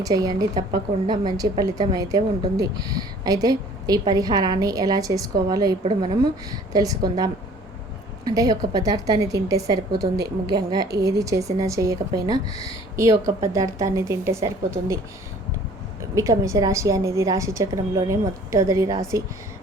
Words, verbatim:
చేయండి, తప్పకుండా మంచి ఫలితం అయితే ఉంటుంది. అయితే ఈ పరిహారాన్ని ఎలా చేసుకోవాలో ఇప్పుడు మనము తెలుసుకుందాం. అంటే ఒక పదార్థాన్ని తింటే సరిపోతుంది. ముఖ్యంగా ఏది చేసినా చేయకపోయినా ఈ ఒక్క పదార్థాన్ని తింటే సరిపోతుంది. ఇక మేషరాశి అనేది రాశి చక్రంలోనే మొట్టమొదటి రాశి.